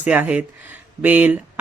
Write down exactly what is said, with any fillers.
आहेत, बेल